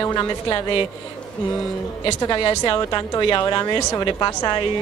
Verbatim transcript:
Una mezcla de mmm, esto que había deseado tanto y ahora me sobrepasa y